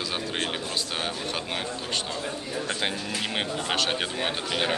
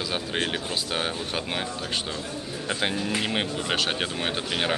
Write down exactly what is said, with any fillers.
Завтра или просто выходной, так что это не мы будем решать, я думаю, это тренера.